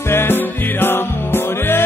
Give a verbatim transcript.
sentir amore.